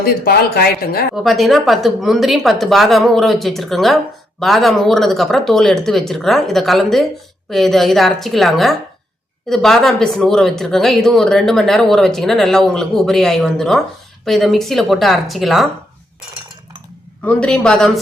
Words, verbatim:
இது பால் காயட்டுங்க. இப்போ பார்த்தீங்கன்னா பத்து முந்திரியும் பத்து பாதாமும் ஊற வச்சு வச்சுருக்கோங்க. பாதாம் ஊறினதுக்கப்புறம் தோல் எடுத்து வச்சுருக்குறோம். இதை கலந்து இதை இதை அரைச்சிக்கலாங்க. இது பாதாம் பிசுன்னு ஊற வச்சுருக்கோங்க. இதுவும் ஒரு ரெண்டு மணி நேரம் ஊற வச்சிங்கன்னா நல்லா உங்களுக்கு உபரி ஆகி வந்துடும். இப்போ இதை மிக்சியில் போட்டு அரைச்சிக்கலாம். முந்திரியும் பாதாம்